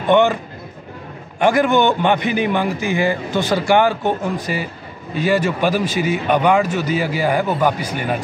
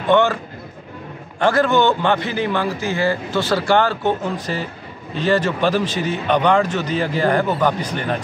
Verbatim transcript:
और अगर वो माफ़ी नहीं मांगती है तो सरकार को उनसे यह जो पद्मश्री अवार्ड जो दिया गया है वो वापस लेना चाहिए।